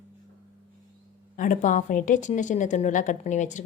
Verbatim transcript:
அடுப்பு ஆஃப் பண்ணிவிட்டு சின்ன சின்ன துண்டுலாம் கட் பண்ணி வச்சுருக்கேன்.